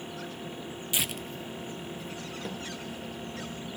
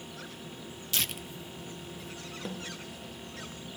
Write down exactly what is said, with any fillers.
(no speech)